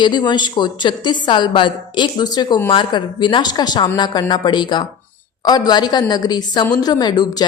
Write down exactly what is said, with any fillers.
यदुवंश को छत्तीस साल बाद एक दूसरे को मारकर विनाश का सामना करना पड़ेगा और द्वारिका नगरी समुद्र में डूब जाए।